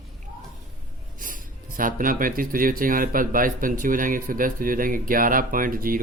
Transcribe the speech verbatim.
सात पन्ना पैंतीस, तो ये बचेंगे हमारे पास बाईस पंछी हो जाएंगे एक सौ दस, तो ये हो जाएंगे ग्यारह पॉइंट जीरो